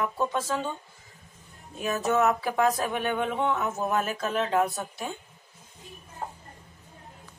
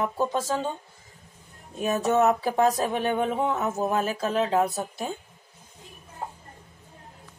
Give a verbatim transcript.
आपको पसंद हो या जो आपके पास अवेलेबल हो आप वो वाले कलर डाल सकते हैं।